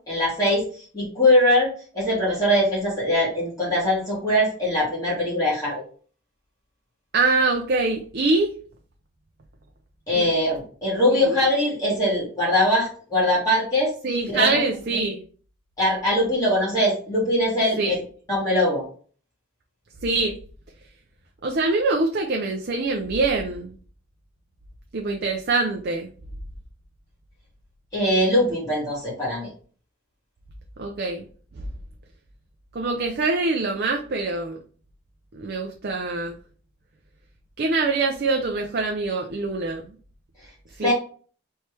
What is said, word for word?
en la seis, y Quirrell es el profesor de defensa contra las artes oscuras en la primera película de Harry. Ah, ok. ¿Y? Eh, el Rubio Hagrid es el guardabas, guardaparques. Sí, Hagrid sí. A, a Lupin lo conoces. Lupin es el, sí. el hombre lobo. Sí. O sea, a mí me gusta que me enseñen bien. Tipo, interesante. Eh, Lupin, entonces, para mí. Ok. Como que Hagrid lo más, pero me gusta... ¿Quién habría sido tu mejor amigo, Luna? Sí.